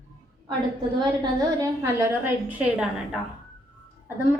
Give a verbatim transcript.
അടുത്തത് വരുന്നത് ഒരു നല്ലൊരു റെഡ് ഷെയ്ഡാണ് കേട്ടോ. അതും